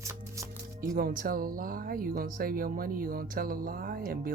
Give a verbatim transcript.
You gonna tell a lie? You gonna save your money? You gonna tell a lie and be